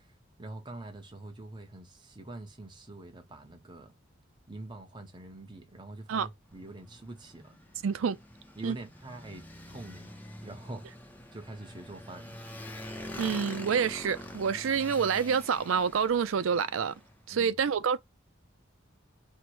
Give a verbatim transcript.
然后刚来的时候就会很习惯性思维的把那个英镑换成人民币，然后就发现自己有点吃不起了，心痛，有点太痛了，然后就开始学做饭。嗯，我也是，我是因为我来的比较早嘛，我高中的时候就来了，所以但是我高